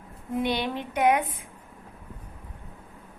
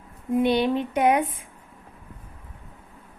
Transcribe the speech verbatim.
name it as